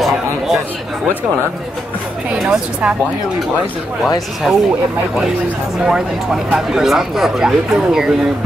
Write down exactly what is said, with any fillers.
Um, guys, what's going on? Okay, you know what's just happened? Why are we? Why is it? Why is this happening? Oh, it might be more than twenty-five percent of Japanese here.